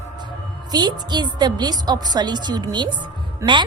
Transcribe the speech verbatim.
Fifth is the bliss of solitude means man